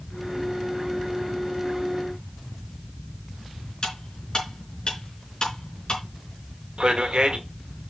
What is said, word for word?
Clear to engage.